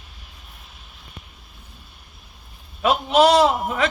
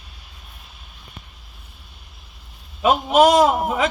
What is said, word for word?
Allahu Ekber.